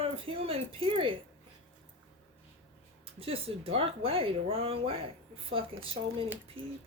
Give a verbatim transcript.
of human, period. Just a dark way, the wrong way. Fucking so many people.